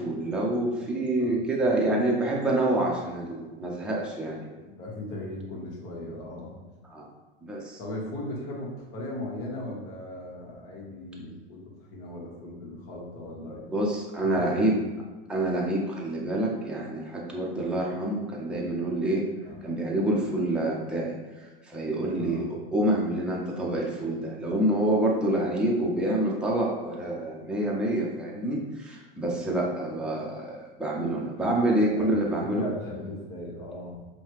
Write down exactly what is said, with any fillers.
لو في كده يعني باحب أنوّع عشان ال ما ازهقش يعني. يبقى في تغيير كل شوية آه. آه، بس. طب الفول بتحبه بطريقة معيّنة والّا عادي فول بالطحينة والّا فول بالخلطة والّا يعني بُص، أنا لعيب إزاي؟ أنا لعيب خلّي بالك، يعني الحاج والدي الله يرحمه كان دايمًا يقول لي إيه، آه. كان بيعجبه الفول بتاعي، فيقول لي: آه. "قوم اعمل لنا أنت طبق الفول ده." لو إنه هو برضه لعيب وبيعمل طبق آآ مِيّة، مِيّة فاهمني، بس لأ، ب باعمله أنا. باعمل إيه، كل اللي باحكِ لي باعمله بقى بتعمله إزاي؟ آه.